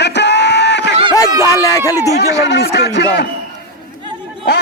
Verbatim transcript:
খালি দুইটা মিস করি